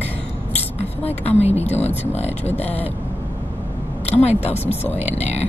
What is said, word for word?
I feel like I might be doing too much with that. I might throw some soy in there.